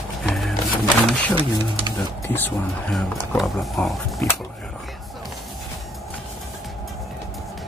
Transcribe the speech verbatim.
And I'm gonna show you that this one have a problem of people error.